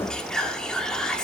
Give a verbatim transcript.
You know your life